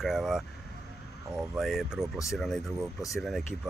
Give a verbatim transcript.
krajeva ovaj, prvo plasirana i drugo plasirana ekipa